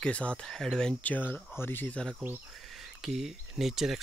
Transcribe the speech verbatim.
के साथ एडवेंचर और इसी तरह को कि नेचर